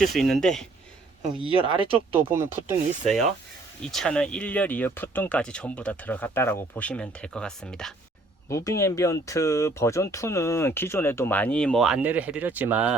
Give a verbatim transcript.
수 있는데 이 열 아래쪽도 보면 풋등이 있어요. 이 차는 일 열, 이 열 풋등까지 전부 다 들어갔다라고 보시면 될 것 같습니다. 무빙 앰비언트 버전 이는 기존에도 많이 뭐 안내를 해드렸지만